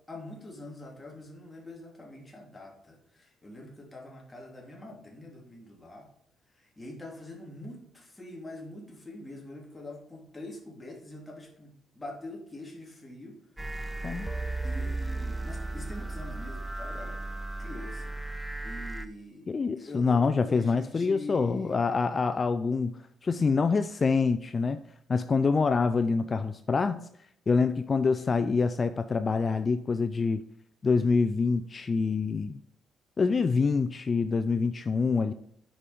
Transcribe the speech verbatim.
há muitos anos atrás, mas eu não lembro exatamente a data. Eu lembro que eu estava na casa da minha madrinha dormindo lá, e aí tava fazendo muito frio, mas muito frio mesmo. Eu lembro que eu dava com três cobertas e eu tava tipo batendo queixo de frio. E... Mas isso tem muitos anos mesmo, tá? Eu era criança. E... Que isso? Eu Não, já fez mais frio só. Há, há- há algum, tipo assim, não recente, né? Mas quando eu morava ali no Carlos Prates, eu lembro que quando eu saí, ia sair para trabalhar ali, coisa de dois mil e vinte, dois mil e vinte, dois mil e vinte e um ali.